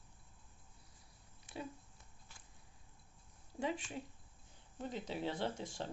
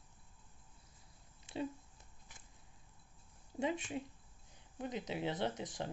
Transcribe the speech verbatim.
Все. Далі будете в'язати самі.